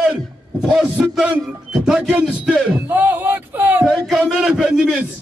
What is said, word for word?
Farslıktan ta kendisidir. Allahu Ekber. Peygamber Efendimiz